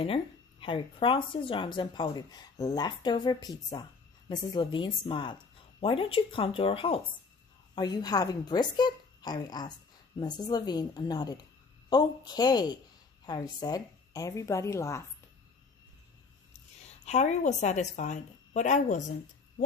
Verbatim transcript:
Dinner, Harry crossed his arms and pouted. Leftover pizza. Missus Levine smiled. Why don't you come to our house? Are you having brisket? Harry asked. Missus Levine nodded. Okay, Harry said. Everybody laughed. Harry was satisfied, but I wasn't.